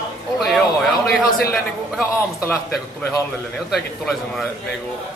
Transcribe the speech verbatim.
Oli joo, ja oli ihan silleen niinku ihan aamusta lähtien kun tuli hallille, niin jotenkin tuli semmoinen niinku